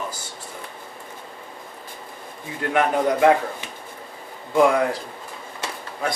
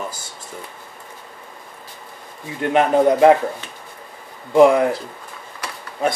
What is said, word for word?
Still. You did not know that background, but